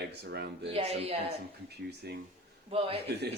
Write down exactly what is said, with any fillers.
legs around this yeah, and yeah. quantum computing. Well, if, if